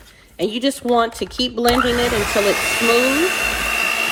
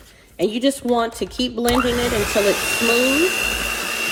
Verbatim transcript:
And you just want to keep blending it until it's smooth.